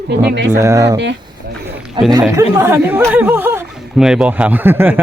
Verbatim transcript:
เป็นยังไงสัมภาษณ์เนี่ยเป็นยังไงขึ้นมาเนี่ยเมื่อยบ่เมื่อยบ่ครับ